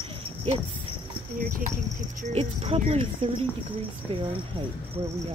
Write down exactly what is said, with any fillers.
It's, and you're taking pictures. It's probably thirty degrees Fahrenheit where we are.